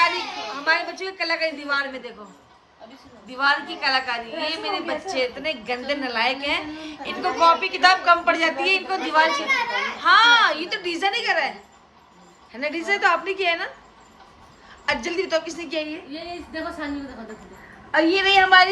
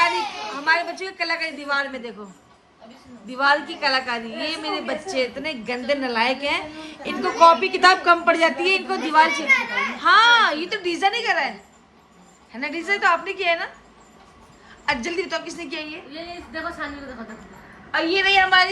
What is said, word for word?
हमारे बच्चों की कलाकारी दीवार में देखो, दीवार की कलाकारी। ये मेरे बच्चे इतने गंदे नलायक हैं, इनको कॉपी किताब कम पड़ जाती है, इनको दीवार चाहिए। हाँ ये तो डीजा नहीं कर रहा है, है ना? डीजा तो आपने किया है ना? अब जल्दी बताओ किसने किया ये? ये देखो, और ये नहीं हमारी